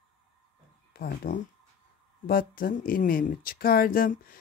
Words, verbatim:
Pardon. Battım. İlmeğimi çıkardım.